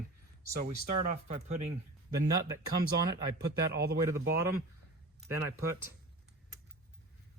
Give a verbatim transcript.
So we start off by putting the nut that comes on it. I put that all the way to the bottom. Then I put